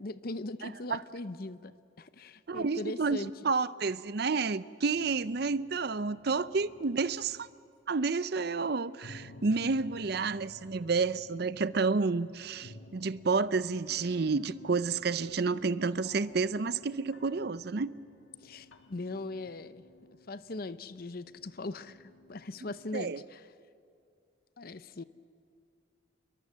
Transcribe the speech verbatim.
Depende do que tu acredita. É Aí estou de interessante. hipótese, né? Que, né? Então, tô aqui, deixa eu sonhar, deixa eu mergulhar nesse universo, né? Que é tão de hipótese de, de coisas que a gente não tem tanta certeza, mas que fica curioso, né? Não, é fascinante do jeito que tu falou. Parece fascinante. É. Parece.